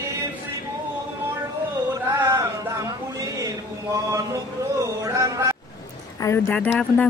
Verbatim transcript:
আৰু দাদা আপোনাক